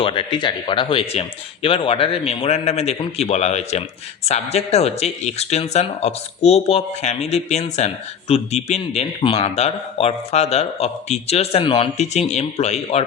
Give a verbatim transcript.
অর্ডারটি জারি করা হয়েছে। এবার অর্ডারের মেমোরেন্ডামে দেখুন কি বলা হয়েছে। সাবজেক্টটা হচ্ছে extension of scope of family pension two dependent mother or father of teachers and non teaching employee or